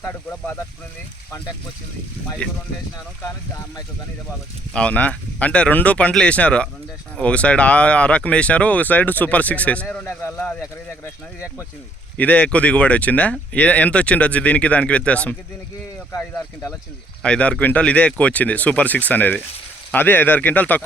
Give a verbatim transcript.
తడుగు కూడా బాగా తట్టుకునేది, పంట ఎక్కువ వచ్చింది. మైకు రెండు వేసినాను కానీ మైకు కానీ ఇదే బాగా వచ్చింది. అవునా, అంటే రెండు పంటలు వేసినారు, ఒక సైడ్ ఆ రకం వేసినారు, ఒక సైడ్ సూపర్ సిక్స్ వేసి రెండు ఎకరాల అది ఎకర ఇది ఎకర వేసినారు. ఇది ఎక్కువ వచ్చింది, ఇదే ఎక్కువ దిగుబడి వచ్చిందా? ఎంత వచ్చింది అది దీనికి దానికి వ్యత్యాసం? దీనికి ఒక ఐదు ఆరు క్వింటాల్ వచ్చింది. ఐదు ఆరు క్వింటాల్ ఇదే ఎక్కువ వచ్చింది, సూపర్ సిక్స్ అనేది. అదే ఐదు ఆరు క్వింటాల్ తక్కువ.